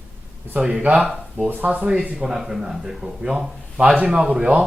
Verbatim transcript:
그래서 얘가 뭐 사소해지거나 그러면 안 될 거고요. 마지막으로요.